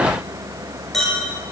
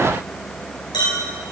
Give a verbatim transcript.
(no speech)